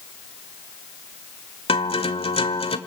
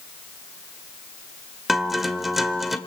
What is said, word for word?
(no speech)